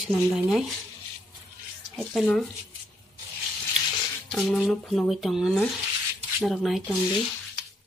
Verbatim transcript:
Sinambainai haipana ang nang no phuno goi tongna na narok nai tongdi